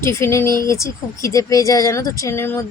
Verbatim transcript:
টিফিনে নিয়ে গেছি, খুব খিদে পেয়ে যায় জানো তো ট্রেনের মধ্যে।